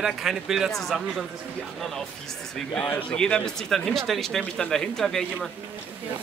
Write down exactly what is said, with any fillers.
Leider keine Bilder zusammen, sonst ist für die anderen auch fies. Deswegen, also jeder müsste sich dann hinstellen, ich stelle mich dann dahinter, wer jemand...